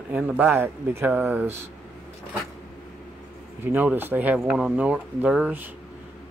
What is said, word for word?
in the back, because if you notice, they have one on theirs